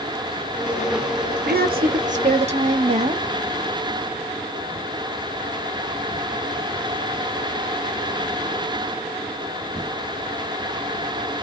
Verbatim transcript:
Perhaps you could spare the time now?